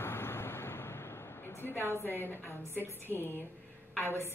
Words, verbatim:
In two thousand sixteen, I was